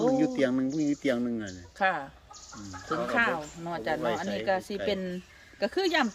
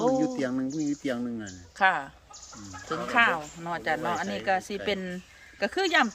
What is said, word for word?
ผู้อยู่เตียงหนึ่งผู้อยู่เตียงหนึ่งอ่ะค่ะถึงข้าวนอกจากเนาะอันนี้ก็สิเป็นก็คือย่ำ